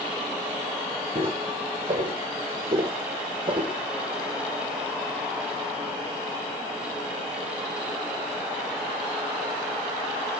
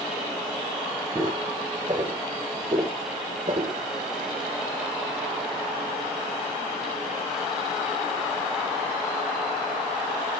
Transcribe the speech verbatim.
(no speech)